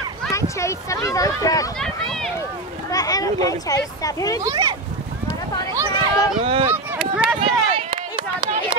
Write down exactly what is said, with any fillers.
Can't chase something like that. But Emma can't chase something. Good. Aggressive.